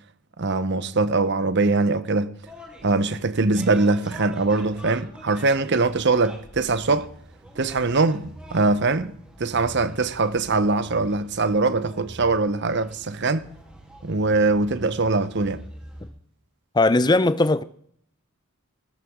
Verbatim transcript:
آه، مواصلات او عربيه يعني او كده. آه، مش محتاج تلبس بدله فخانقه برضه، فاهم؟ حرفيا ممكن لو انت شغلك تسعة الصبح تصحى من النوم، آه، فاهم؟ تصحى مثلا تصحى تسعة إلا عشرة ولا تسعة إلا ربع، تاخد شاور ولا حاجه في السخان و... وتبدا شغل على طول يعني. آه، نسبيا متفق